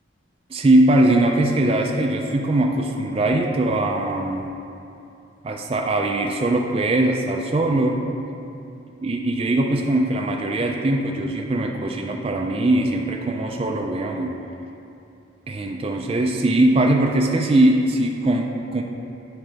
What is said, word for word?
Sí, parce, no, que es que sabes que yo estoy como acostumbradito a, a, esta- a vivir solo, pues, a estar solo. Y, y yo digo, pues, como que la mayoría del tiempo yo siempre me cocino para mí y siempre como solo, weón. Entonces, sí, parce, porque es que si, si com- com-